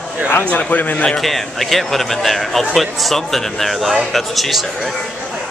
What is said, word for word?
I'm gonna put him in there. I can't. I can't put him in there. I'll put something in there though. That's what she said, right?